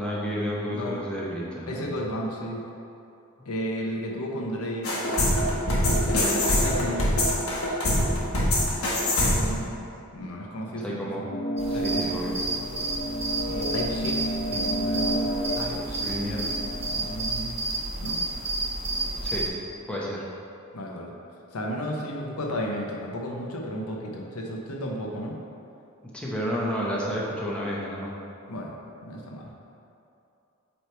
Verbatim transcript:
Ah, que ele é o que estava a dizer, Rita. Esse é Godbank, sim. Ele atuou com Drake. Não, confio. Sei como. Sei como. Type shit. Type shit. Sí, puede ser. Vale, vale. O sea, al menos sí, un poco de pavimento. Tampoco mucho, pero un poquito. Se sustenta un poco, ¿no? Sí, pero no, no, las había escuchado una vez, ¿no? Bueno.